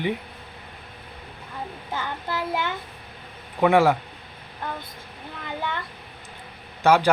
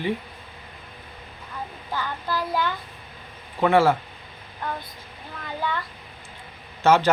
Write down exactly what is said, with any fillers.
कोणाला ताप